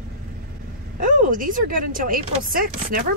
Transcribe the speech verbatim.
Oh, these are good until April sixth. Never